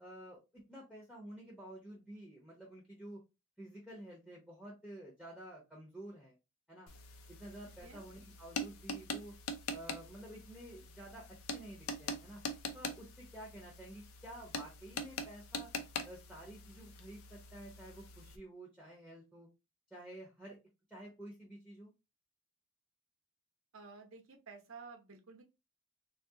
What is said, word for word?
अ, इतना पैसा होने के बावजूद भी मतलब उनकी जो फ़िज़िकल हेल्थ है बहुत ज़्यादा कमज़ोर है, है ना? इतना ज़्यादा पैसा होने के बावजूद भी वो अ, मतलब इतने ज़्यादा अच्छे नहीं दिखते हैं, है ना? तो आप उससे क्या कहना चाहेंगी? क्या वाक़ई में पैसा अ, सारी चीज़ों को खरीद सकता है, चाहे वो खुशी हो, चाहे हेल्थ हो, चाहे हर एक चाहे कोई-सी भी चीज़ हो? अ, देखिए पैसा बिल्कुल भी